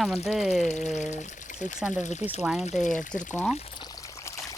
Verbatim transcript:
வந்து six hundred rupees வாங்கிட்டு வச்சுருக்கோம்.